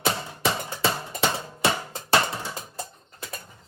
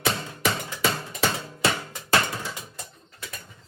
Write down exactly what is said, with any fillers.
(no speech)